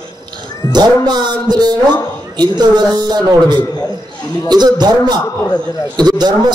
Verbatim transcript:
ಧರ್ಮ ಅಂದ್ರೇನು ಇಂಥವೆಲ್ಲ ನೋಡ್ಬೇಕು. ಇದು ಧರ್ಮ, ಇದು ಧರ್ಮ